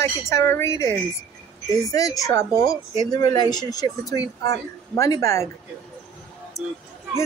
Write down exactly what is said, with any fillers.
Psychic tarot readings. Is there trouble in the relationship between uh, Moneybag?